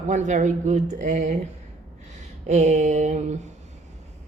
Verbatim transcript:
One very good uh, um,